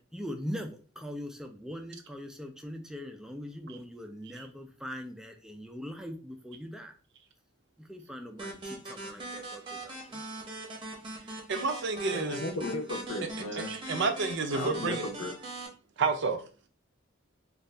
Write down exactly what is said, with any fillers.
You will never call yourself oneness, call yourself Trinitarian as long as you want. You will never find that in your life before you die. You can't find nobody keep talking like that. And my thing is, and, and my thing is, if we're bringing, how so?